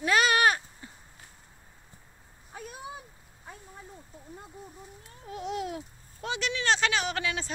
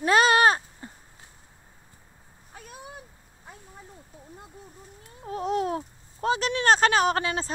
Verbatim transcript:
Na! Ayun! Ay, mga luto na, guro ni. Oo. Kuha ganin na ka na. O, ka na nasa